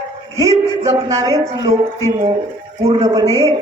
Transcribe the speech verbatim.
हित जपणारेच लोक ते पूर्णपणे